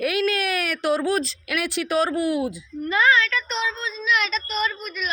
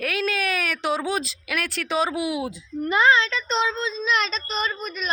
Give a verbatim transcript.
এই নে তরমুজ এনেছি তরমুজ। না এটা তরমুজ না, এটা তরমুজ।